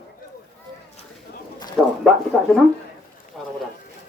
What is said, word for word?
Mbak, dekat sana.